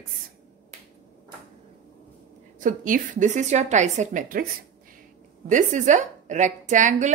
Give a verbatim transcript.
So if this is your triset matrix, this is a rectangular